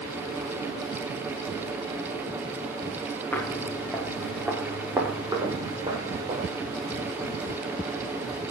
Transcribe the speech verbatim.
(no speech)